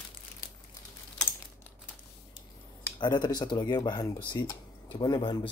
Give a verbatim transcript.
Ada tadi satu lagi yang bahan besi, cuman yang bahan besi